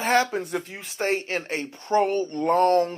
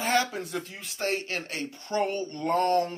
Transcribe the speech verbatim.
happens if you stay in a prolonged